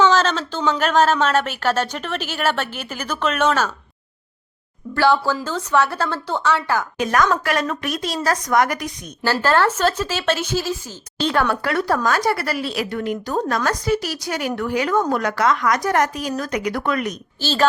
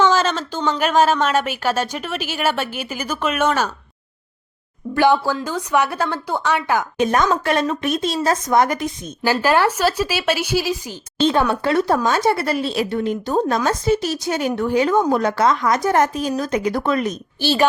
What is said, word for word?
ಸೋಮವಾರ ಮತ್ತು ಮಂಗಳವಾರ ಮಾಡಬೇಕಾದ ಚಟುವಟಿಕೆಗಳ ಬಗ್ಗೆ ತಿಳಿದುಕೊಳ್ಳೋಣ. ಬ್ಲಾಕ್ ಒಂದು, ಸ್ವಾಗತ ಮತ್ತು ಆಟ. ಎಲ್ಲಾ ಮಕ್ಕಳನ್ನು ಪ್ರೀತಿಯಿಂದ ಸ್ವಾಗತಿಸಿ ನಂತರ ಸ್ವಚ್ಛತೆ ಪರಿಶೀಲಿಸಿ. ಈಗ ಮಕ್ಕಳು ತಮ್ಮ ಜಾಗದಲ್ಲಿ ಎದ್ದು ನಿಂತು ನಮಸ್ತೆ ಟೀಚರ್ ಎಂದು ಹೇಳುವ ಮೂಲಕ ಹಾಜರಾತಿಯನ್ನು ತೆಗೆದುಕೊಳ್ಳಿ. ಈಗ